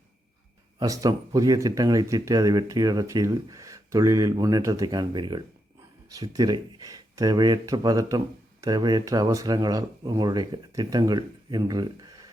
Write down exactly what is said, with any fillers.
அஸ்தம், புதிய திட்டங்களை தீட்டி அதை வெற்றியேறச் செய்து தொழிலில் முன்னேற்றத்தை காண்பீர்கள். சித்திரை, தேவையற்ற பதட்டம், தேவையற்ற அவசரங்களால் உங்களுடைய திட்டங்கள் இன்று